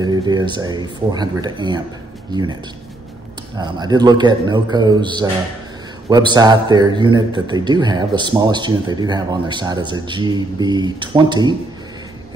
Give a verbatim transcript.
It is a four hundred amp unit. Um, I did look at Noco's uh, website. Their unit that they do have, the smallest unit they do have on their site is a G B twenty.